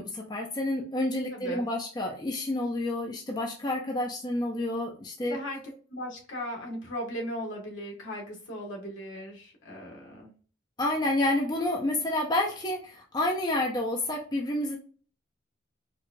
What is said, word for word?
Bu sefer senin önceliklerin Tabii. başka, işin oluyor, işte, başka arkadaşların oluyor, Bir de işte herkesin başka, hani, problemi olabilir, kaygısı olabilir. Eee Aynen, yani, bunu mesela belki aynı yerde olsak birbirimizi